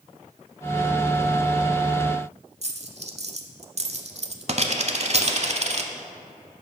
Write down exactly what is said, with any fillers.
(no speech)